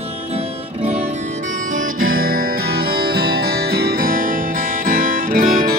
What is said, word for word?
(no speech)